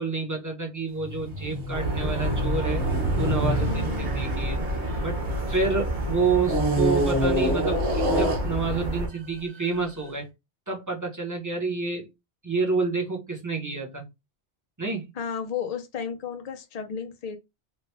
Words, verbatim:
बिल्कुल नहीं पता था कि वो जो जेब काटने वाला चोर है, वो नवाज़ुद्दीन सिद्दीकी है। बट फिर वो उसको पता नहीं मतलब जब नवाज़ुद्दीन सिद्दीकी फ़ेमस हो गए, तब पता चला कि अरे ये ये रोल देखो किसने किया था, नहीं? हाँ, वो उस टाइम का उनका स्ट्रगलिंग फ़ेज़